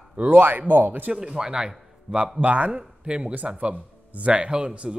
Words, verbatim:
loại bỏ cái chiếc điện thoại này và bán thêm một cái sản phẩm rẻ hơn, sử dụng